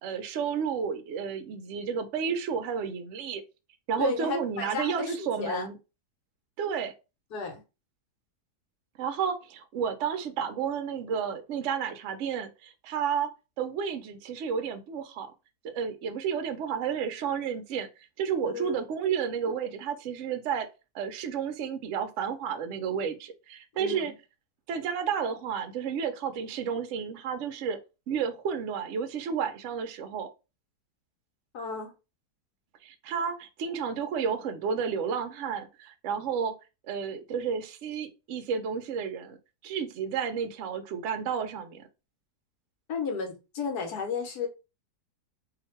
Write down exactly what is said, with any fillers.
呃收入，呃以及这个杯数还有盈利，然后最后你拿着钥匙锁门。对对。然后我当时打工的那个那家奶茶店，它的位置其实有点不好，呃，也不是有点不好，它有点双刃剑。就是我住的公寓的那个位置，它其实是在呃市中心比较繁华的那个位置，但是在加拿大的话，就是越靠近市中心，它就是越混乱，尤其是晚上的时候。嗯，它经常就会有很多的流浪汉，然后。呃，就是吸一些东西的人聚集在那条主干道上面。那你们这个奶茶店是